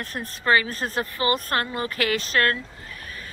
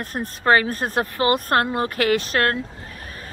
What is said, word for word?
Madison Springs is a full sun location.